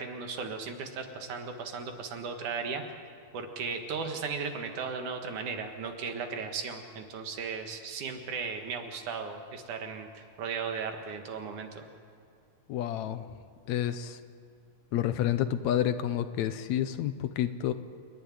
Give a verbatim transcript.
en uno solo, siempre estás pasando, pasando, pasando a otra área, porque todos están interconectados de una u otra manera, ¿no? Que es la creación. Entonces, siempre me ha gustado estar en, rodeado de arte en todo momento. Wow. Es lo referente a tu padre, como que sí es un poquito